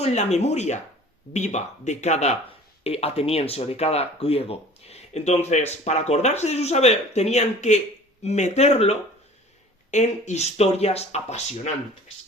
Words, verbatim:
en la memoria viva de cada eh, ateniense o de cada griego. Entonces, para acordarse de su saber, tenían que meterlo en historias apasionantes,